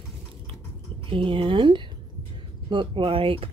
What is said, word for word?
and look like